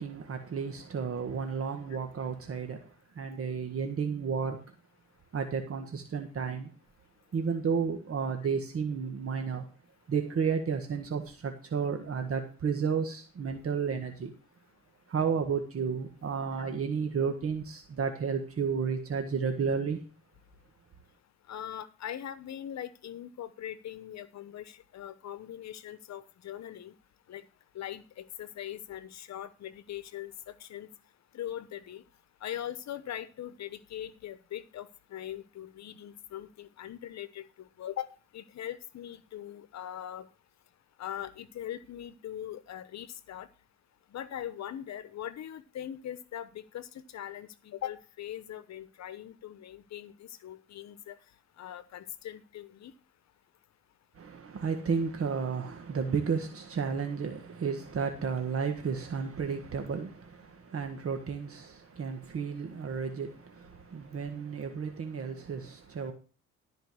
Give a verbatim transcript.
taking at least uh, one long walk outside and a ending work at a consistent time. Even though uh, they seem minor, they create a sense of structure uh, that preserves mental energy. How about you? Uh, any routines that help you recharge regularly? Uh, I have been like incorporating a combus- uh, combinations of journaling, like light exercise and short meditation sections throughout the day. I also try to dedicate a bit of time to reading something unrelated to work. It helps me to uh, uh, it helped me to uh, restart. But I wonder, what do you think is the biggest challenge people face uh, when trying to maintain these routines uh, constantly? I think uh, the biggest challenge is that uh, life is unpredictable and routines can feel rigid when everything else is chaotic.